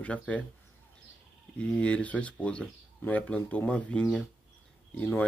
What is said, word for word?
Jafé, e ele e sua esposa. Noé plantou uma vinha e Noé